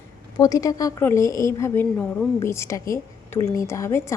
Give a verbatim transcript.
প্রতিটা কাঁকরোলে এইভাবে নরম বীজটাকে তুলে নিতে হবে।